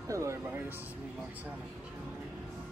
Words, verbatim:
Hello everybody, this is me, Mark Salmon.